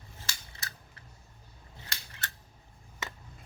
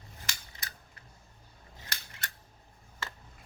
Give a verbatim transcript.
(no speech)